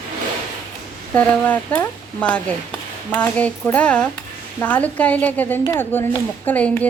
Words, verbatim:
తర్వాత మాగాయ మాగాయ కూడా నాలుగు కాయలే కదండి, అదిగోనండి ముక్కలు ఏం చేసి